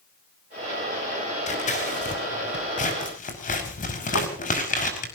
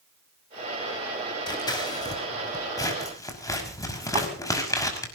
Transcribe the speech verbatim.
(no speech)